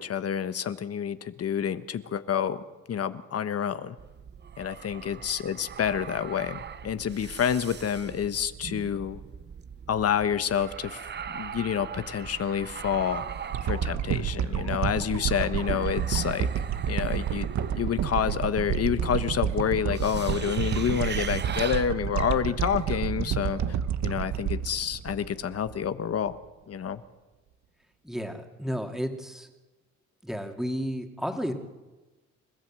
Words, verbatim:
each other, and it's something you need to do to to grow, you know, on your own. And I think it's it's better that way. And to be friends with them is to allow yourself to, f- you know, potentially fall for temptation. You know, as you said, you know, it's like, you know, you you would cause other, you would cause yourself worry, like, oh, are we doing, do we want to get back together? I mean, we're already talking, so you know, I think it's I think it's unhealthy overall. You know. Yeah, no, it's yeah, we oddly